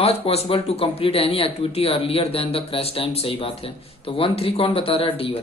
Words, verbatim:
Not possible to complete any activity earlier then the crash time, सही बात है। तो वन थ्री कौन बता रहा है, डी